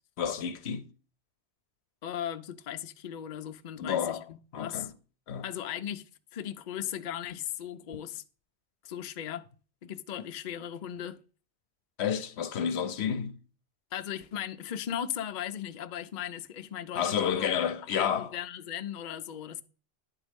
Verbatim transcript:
Was wiegt die? Äh, so dreißig Kilo oder so, fünfunddreißig Boah, okay. was. Ja. Also eigentlich für die Größe gar nicht so groß, so schwer. Da gibt's deutlich schwerere Hunde. Echt? Was können die sonst wiegen? Also ich meine, für Schnauzer weiß ich nicht, aber ich meine, es- ich meine Ach deutlich so, schwerere generell. Hunde, Ja. Berner Sennen oder so. Das